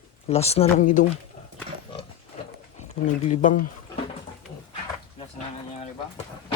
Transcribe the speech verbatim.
Last na lang idong. Naglibang. Last na lang yung libang?